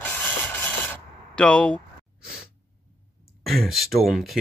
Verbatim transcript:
Doll. Storm Kid.